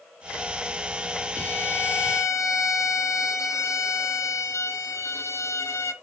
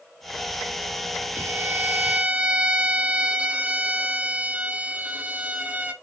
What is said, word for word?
(no speech)